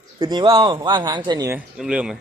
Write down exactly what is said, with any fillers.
คือนี่ว่าว่างหางใช่นี่ไหมเริ่มๆไหม